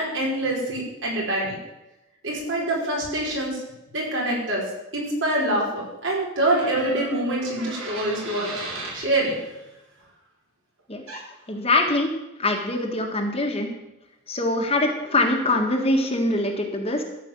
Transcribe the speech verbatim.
and endlessly entertaining. Despite the frustrations, they connect us, inspire laughter, and turn everyday moments into stories worth sharing. Yes, exactly. I agree with your conclusion. So, had a funny conversation related to this.